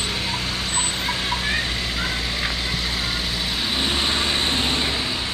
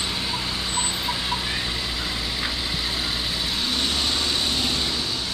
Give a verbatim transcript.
(no speech)